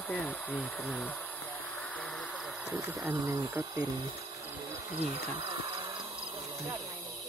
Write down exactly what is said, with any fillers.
ก็นี่กำลังอีกอันหนึ่งก็เป็นนี่ค่ะ